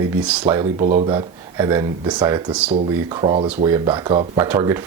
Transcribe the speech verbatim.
maybe slightly below that, and then decided to slowly crawl his way back up. My target